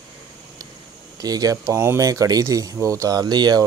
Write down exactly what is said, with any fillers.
ठीक है। पाँव में कड़ी थी वो उतार ली है।